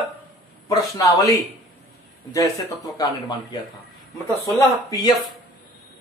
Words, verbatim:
प्रश्नावली जैसे तत्व का निर्माण किया था। मतलब सोलह पीएफ